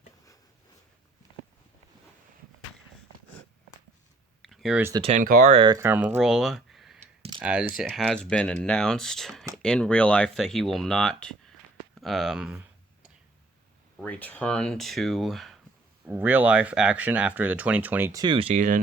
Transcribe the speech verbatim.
Here is the ten car, Aric Almirola, as it has been announced in real life that he will not um, return to real life action after the twenty twenty-two season.